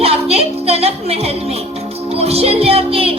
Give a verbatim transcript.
के कनक महल में कौशल्या के